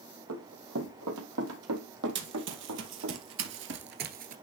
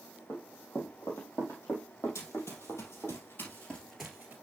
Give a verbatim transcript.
(no speech)